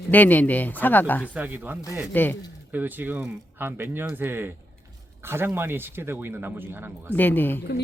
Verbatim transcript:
네네네. 사과가 비싸기도 한데 네. 그래도 지금 한 몇 년 새 가장 많이 식재되고 있는 나무 중에 하나인 것 같습니다. 네네.